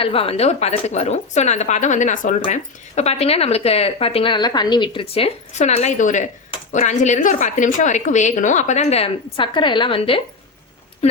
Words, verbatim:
அல்வா வந்து ஒரு பதத்துக்கு வரும். ஸோ நான் அந்த பதம் வந்து நான் சொல்கிறேன். இப்போ பார்த்தீங்கன்னா நம்மளுக்கு பார்த்தீங்கன்னா நல்லா தண்ணி விட்டுருச்சு. ஸோ நல்லா இது ஒரு ஒரு அஞ்சுலேருந்து ஒரு பத்து நிமிஷம் வரைக்கும் வேகணும். அப்போ தான் இந்த சர்க்கரை எல்லாம் வந்து